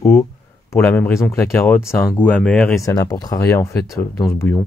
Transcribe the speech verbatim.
eau. Pour la même raison que la carotte, ça a un goût amer et ça n'apportera rien en fait dans ce bouillon.